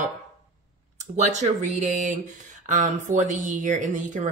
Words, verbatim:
what you're reading um, for the year, and then you can